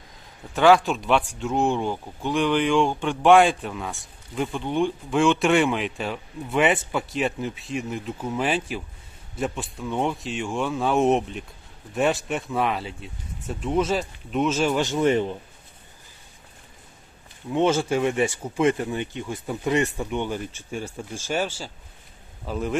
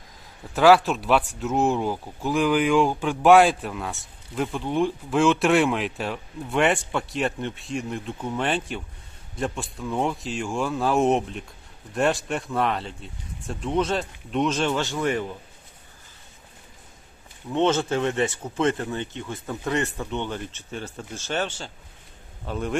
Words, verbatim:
трактор двадцять другого року. Коли ви його придбаєте в нас, ви, ви отримаєте весь пакет необхідних документів для постановки його на облік в Держтехнагляді. Це дуже-дуже важливо. Можете ви десь купити на якихось там триста доларів, чотириста дешевше, але ви